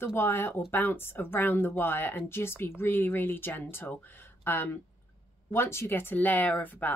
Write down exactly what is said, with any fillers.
the wire or bounce around the wire, and just be really, really gentle. Um, once you get a layer of about